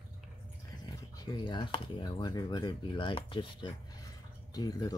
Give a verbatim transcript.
Out of curiosity, I wondered what it'd be like just to do little